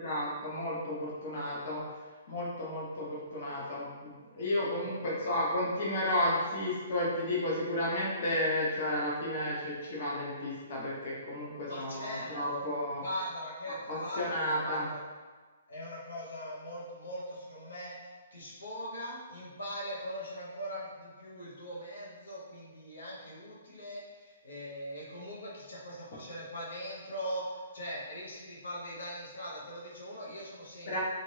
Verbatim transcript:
Esatto, molto fortunato, molto, molto fortunato. Mhmm, io comunque insomma continuerò, insisto e ti dico sicuramente cioè alla fine ci ci vado in pista perché comunque Ma sono certo, troppo guarda che tra l'altro, appassionata. guarda, è una cosa molto, molto, secondo me, ti sfoga, impari a conoscere ancora di più il tuo mezzo, quindi è anche utile. E, e comunque chi c'ha questa passione qua dentro, cioè rischi di fare dei danni in strada, te lo dice uno, io sono Bra sempre